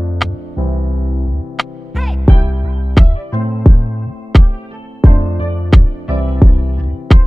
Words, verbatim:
(no speech)